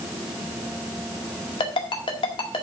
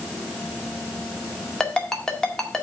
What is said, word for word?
(no speech)